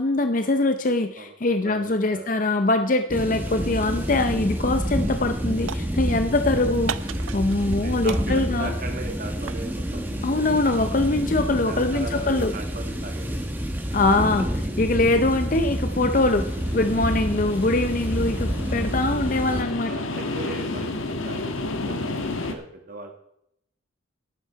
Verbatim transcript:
వంద మెసేజ్‌లొచ్చాయి. ఈ డ్రగ్స్‌లో చేస్తారా? బడ్జెట్ లేకపోతే అంతే ఇది కాస్ట్ ఎంత పడుతుంది? ఎంత తరుగు? అమ్మో! లిటరల్‌గా అవునవును. ఒకళ్ళ మించి ఒకళ్ళు, ఒకళ్ళ మించి ఒకళ్ళు. ఆ! ఇక లేదు అంటే ఇక ఫోటోలు. గుడ్ మార్నింగ్‌లు, గుడ్ ఈవెనింగ్‌లు ఇక పెడతా ఉండేవాళ్ళనమాట.